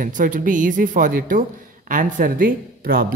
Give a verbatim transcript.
So it will be easy for you to answer the problem.